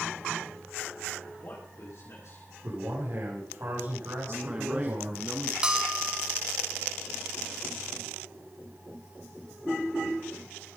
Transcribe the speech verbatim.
With one hand, Tarzan grasps my right arm.